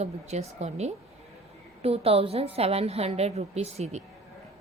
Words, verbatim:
Book చేసుకోండి. Two thousand seven hundred rupees ఇది.